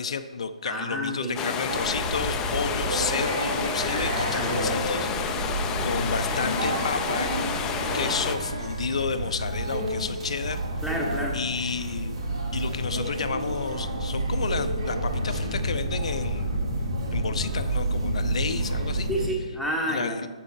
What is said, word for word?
diciendo ah, lomitos de carne en trocitos, pollo, cerdo, cerdo, con bastante papa, queso fundido de mozzarella o queso cheddar. Claro, claro. Y, y lo que nosotros llamamos, son como las, las papitas fritas que venden en, en bolsitas, ¿no? Como las Lay's, algo así. Sí, sí. Ah, la,